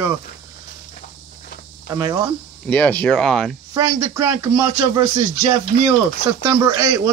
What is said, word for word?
Yo, am I on? Yes, you're on. Frank the Crank Camacho versus Jeff Mule, September eighth.